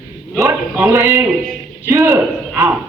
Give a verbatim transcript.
ยศของตัวเองชื่ออ้าว